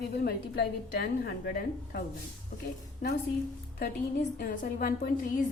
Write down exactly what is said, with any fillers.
we will multiply with ten, one hundred and one thousand. Okay, now see thirteen is uh, sorry one point three is